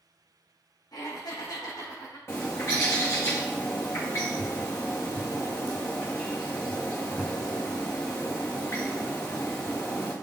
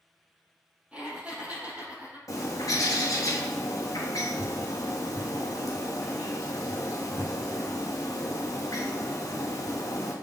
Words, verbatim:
(no speech)